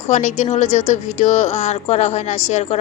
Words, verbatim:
অনেকদিন হলো যেহেতু ভিডিও আর করা হয় না, শেয়ার করা